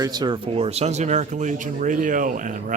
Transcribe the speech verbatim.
Great, sir, for Sons of the American Legion Radio and